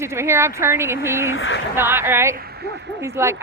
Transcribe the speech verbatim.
Here I'm turning and he's not, right? He's like,